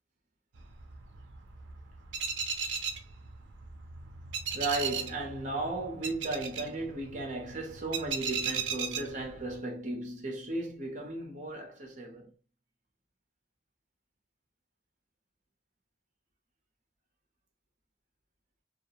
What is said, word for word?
Right, and now with the internet, we can access so many different sources and perspectives. History is becoming more accessible.